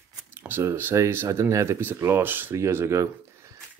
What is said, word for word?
So it says, I didn't have the piece of glass three years ago.